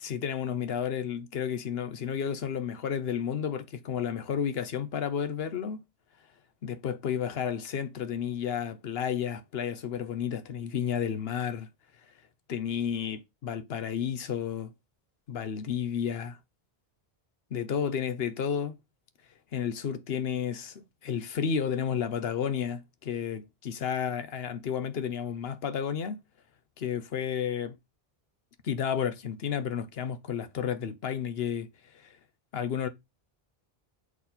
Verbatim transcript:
Sí, tenemos unos miradores, creo que si no, si no creo que son los mejores del mundo porque es como la mejor ubicación para poder verlo. Después podéis bajar al centro, tenéis ya playas, playas súper bonitas, tenéis Viña del Mar, tenéis Valparaíso, Valdivia, de todo, tienes de todo. En el sur tienes el frío, tenemos la Patagonia, que quizá eh, antiguamente teníamos más Patagonia, que fue quitada por Argentina, pero nos quedamos con las Torres del Paine, que algunos